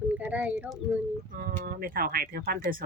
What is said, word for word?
เพิ่นก็ได้ดอกเงินอ๋อแม่เฒ่าให้เธอพันเธอ